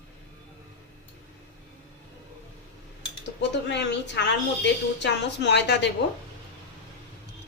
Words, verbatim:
তো প্রথমে আমি ছানার মধ্যে দু চামচ ময়দা দেব।